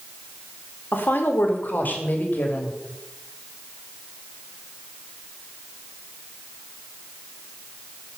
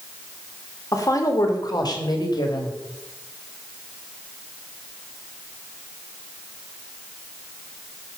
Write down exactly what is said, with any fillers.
A final word of caution may be given.